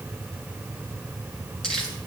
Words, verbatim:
(no speech)